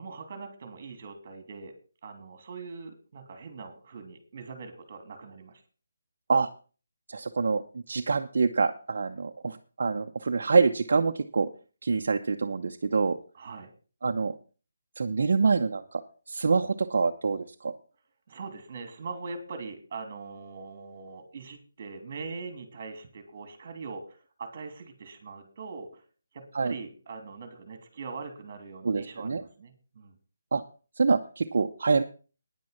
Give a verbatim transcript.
もう履かなくてもいい状態で、あの、そういうなんか変な風に目覚めることはなくなりました。あ、じゃ、そこの時間っていうか、あの、おふあの、お風呂に入る時間も結構気にされてると思うんですけど、はい。あの、その寝る前のなんか、スマホとかはどうですか？そうですね、スマホやっぱり、あの、いじって目に対してこう光を与えすぎてしまうと、やっぱはい。りあの、なんていうか、寝つきが悪くなるようそうな印象はありですよね。ますね。うん。あ、そういうのは結構はや